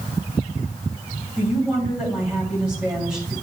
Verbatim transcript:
Do you wonder that my happiness vanished